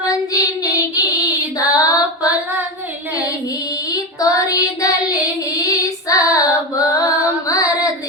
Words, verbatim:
जिंदगी दा पलगल ही तोरी दल ही सब मर्द